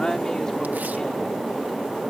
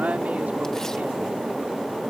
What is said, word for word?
I may as well skin.